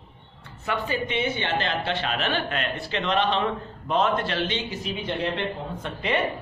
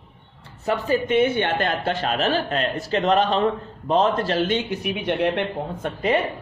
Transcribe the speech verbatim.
सबसे तेज यातायात का साधन है। इसके द्वारा हम बहुत जल्दी किसी भी जगह पे पहुंच सकते